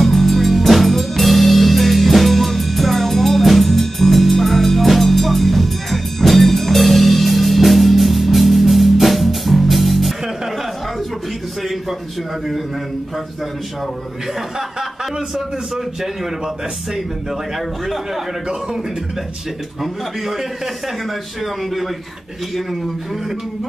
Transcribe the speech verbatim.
Fucking shit I do and then practice that in the shower. There was something so genuine about that statement though. Like I really know you're gonna go home and do that shit. I'm gonna be like singing that shit. I'm gonna be like eating and